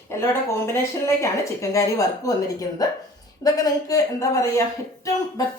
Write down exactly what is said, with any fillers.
എല്ലാവരുടെ കോമ്പിനേഷനിലേക്കാണ് ചിക്കൻ കറി വർക്ക് വന്നിരിക്കുന്നത്. ഇതൊക്കെ നിങ്ങൾക്ക് എന്താ പറയുക, ഏറ്റവും